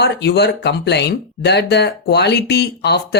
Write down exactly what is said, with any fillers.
Your complaint that the quality of the